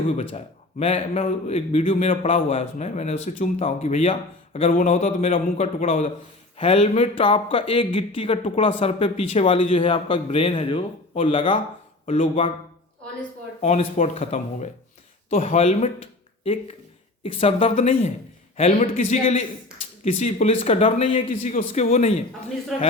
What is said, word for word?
हुए बचाया। मैं मैं एक वीडियो मेरा पड़ा हुआ है, उसमें मैंने उससे चूमता हूँ कि भैया अगर वो ना होता तो मेरा मुंह का टुकड़ा हो जाता। हेलमेट आपका एक गिट्टी का टुकड़ा सर पे पीछे वाली जो है आपका ब्रेन है जो, और लगा और लोग बाग ऑन स्पॉट खत्म हो गए। तो हेलमेट एक एक सरदर्द नहीं है, हेलमेट किसी के लिए, किसी पुलिस का डर नहीं है, किसी को उसके वो नहीं है।